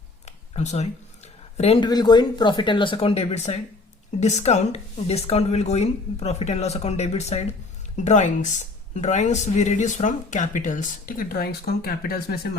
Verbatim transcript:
I'm sorry. Rent will go in profit and loss account debit side. Discount, discount will go in profit and loss account debit side. Drawings, drawings we reduce from capitals. ठीक है, drawings को हम capitals में से